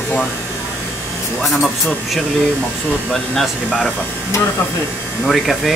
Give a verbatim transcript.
وانا مبسوط بشغلي ومبسوط بالناس اللي بعرفها. نوري كافيه. نوري كافيه